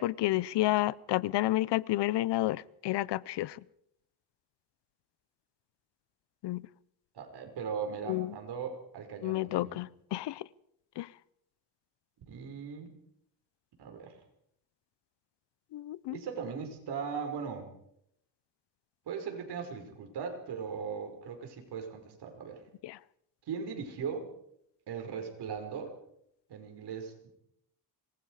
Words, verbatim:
porque decía Capitán América el primer Vengador. Era capcioso. Mm, Ah, eh, Pero mira, mm, ando al cañón Me aquí, ¿eh? toca. Y a ver. Mm, mm, Esta también está, bueno, puede ser que tenga su dificultad, pero creo que sí puedes contestar. A ver. Ya. ¿Quién dirigió El Resplandor? En inglés,